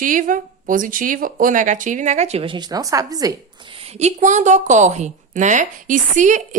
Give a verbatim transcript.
positiva, positiva ou negativa e negativa. A gente não sabe dizer. E quando ocorre, né? E se